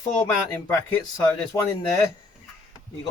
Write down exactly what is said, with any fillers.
four mounting brackets, so there's one in there.